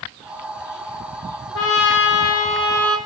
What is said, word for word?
(no speech)